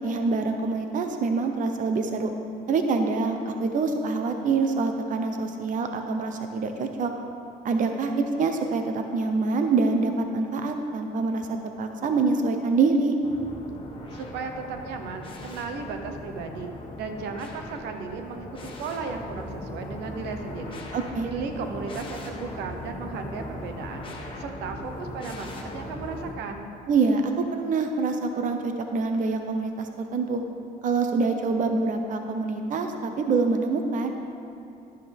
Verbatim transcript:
Latihan bareng komunitas memang terasa lebih seru. Tapi kadang aku itu suka khawatir soal tekanan sosial atau merasa tidak cocok. Adakah tipsnya supaya tetap nyaman dan dapat manfaat tanpa merasa terpaksa menyesuaikan diri? Supaya tetap nyaman, kenali batas pribadi dan jangan paksakan diri mengikuti pola yang kurang sesuai dengan nilai sendiri. Oke, Pilih komunitas yang terbuka dan menghargai perbedaan, serta fokus pada manfaat yang kamu rasakan. oh ya, aku pernah merasa kurang cocok dengan gaya komunitas tertentu. Kalau sudah coba beberapa komunitas tapi belum menemukan,